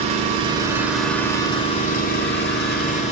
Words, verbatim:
(no speech)